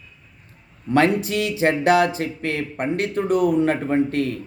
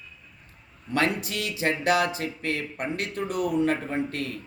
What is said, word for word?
మంచి చెడ్డ చెప్పే పండితుడు ఉన్నటువంటి